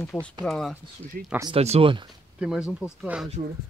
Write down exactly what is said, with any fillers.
Um poço pra lá. Sujei tudo. Nossa, tá de zoando. Tem mais um poço pra lá, juro.